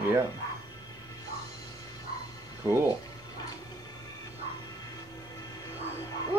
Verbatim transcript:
Yeah. Cool.